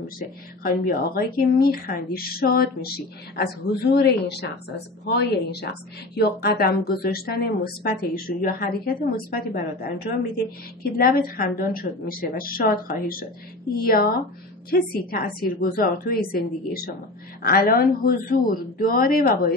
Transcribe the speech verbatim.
میشه. خانم یا آقایی که میخندی، شاد میشی از حضور این شخص، از پای این شخص یا قدم گذاشتن مثبت ایشون یا حرکت مثبتی برات انجام میده که لبت خندان شد میشه و شاد خواهی شد. یا کسی تاثیرگذار توی زندگی شما الان حضور داره و باید